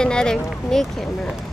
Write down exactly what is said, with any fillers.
Another new camera.